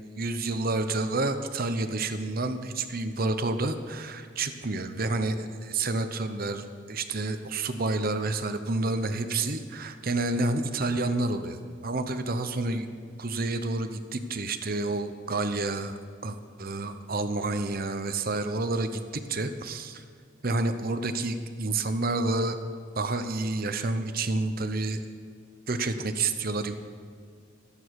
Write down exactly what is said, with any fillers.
yüzyıllarca da İtalya dışından hiçbir imparator da çıkmıyor. Ve hani senatörler, işte subaylar vesaire bunların da hepsi genelde hani İtalyanlar oluyor. Ama tabii daha sonra kuzeye doğru gittikçe işte o Galya, e, Almanya vesaire oralara gittikçe ve hani oradaki insanlar da daha iyi yaşam için tabii göç etmek istiyorlar.